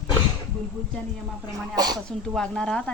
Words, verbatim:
बुलबुलच्या नियमाप्रमाणे आजपासून तू वागणार आहात